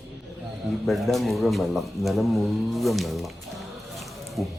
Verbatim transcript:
ഈ ബെഡ് മുഴുവൻ വെള്ളം, നിലം മുഴുവൻ വെള്ളം.